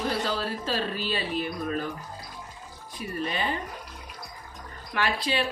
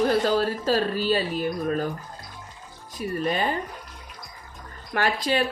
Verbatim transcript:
तरी तर्री आली आहे पूर्ण शिजल्या. मातशें